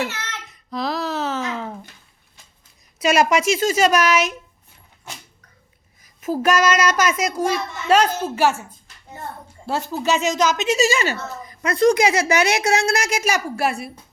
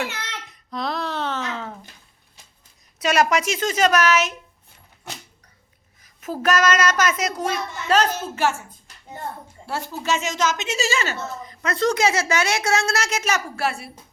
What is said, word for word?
હા ચલો પછી શું છે ભાઈ? ફુગ્ગાવાળા પાસે કુલ દસ ફુગ્ગા છે. દસ ફુગ્ગા છે એવું તો આપી દીધું છે ને, પણ શું કહે છે દરેક રંગના કેટલા ફુગ્ગા છે?